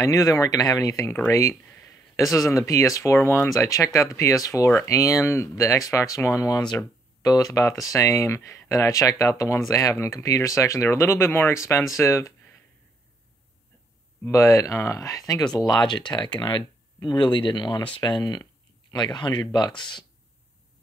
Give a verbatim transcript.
I knew they weren't going to have anything great. This was in the P S four ones. I checked out the P S four and the Xbox One ones. They're both about the same. Then I checked out the ones they have in the computer section. They're a little bit more expensive. But uh, I think it was a Logitech, and I really didn't want to spend like a hundred bucks